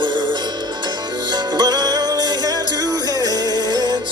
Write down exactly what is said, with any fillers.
(no speech)